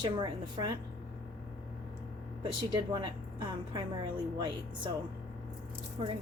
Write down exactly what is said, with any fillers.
shimmer in the front, but she did want it um, primarily white, so we're going to